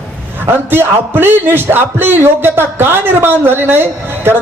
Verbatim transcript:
आणि ती आपली निष्ठ आपली योग्यता का निर्माण झाली नाही? कारण